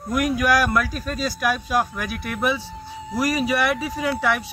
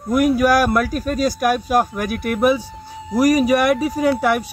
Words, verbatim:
we enjoy multifarious types of vegetables, we enjoy different types